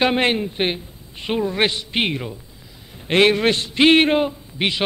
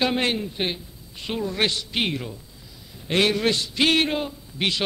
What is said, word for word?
sul respiro, e il respiro bisogna